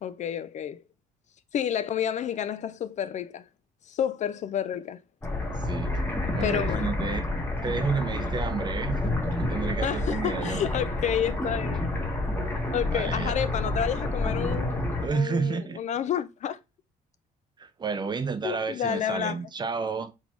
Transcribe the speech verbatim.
Ok, ok. Sí, la comida mexicana está súper rica. Súper, súper rica. Sí. Pero Pero bueno, te, te dejo que me diste hambre, ¿eh? Porque tendré que hacer comida yo. ok, está bien. Ok, haz Vale. arepa, no te vayas a comer un, un- una masa. Bueno, voy a intentar a ver si me Dale, salen. hablamos. Chao.